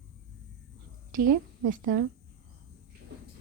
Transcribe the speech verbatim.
ठीक है, इस तरह।